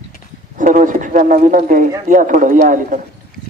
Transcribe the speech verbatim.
सर्व शिक्षकांना विनंती आहे, या थोडं या आली तर.